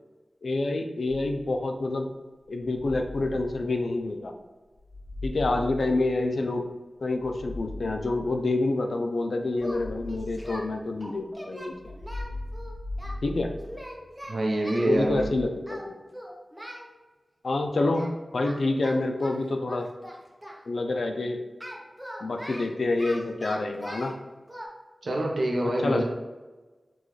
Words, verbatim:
AI AI बहुत मतलब एक बिल्कुल एक्यूरेट आंसर भी नहीं देगा। ठीक है, आज के टाइम में एआई से लोग कई क्वेश्चन पूछते हैं जो वो दे भी नहीं पाता, वो बोलता है कि ये मेरे भाई मेरे तो मैं तो नहीं दे पाऊंगा ये चीज़। ठीक है, हाँ ये भी है मुझे तो यार। ऐसे ही लगता है। हाँ चलो भाई ठीक है, मेरे को अभी तो थोड़ा लग रहा है कि बाकी देखते हैं एआई का क्या रहेगा, है ना। चलो ठीक है भाई, अच्छा लगा।